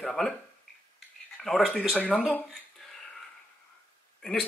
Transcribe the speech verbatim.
¿vale? Ahora estoy desayunando. En este